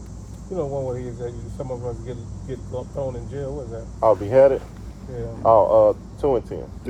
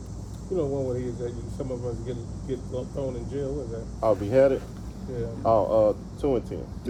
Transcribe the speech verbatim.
You know, one way is that some of us get get thrown in jail. What is that? Oh, beheaded? Yeah. Oh, uh, two and ten.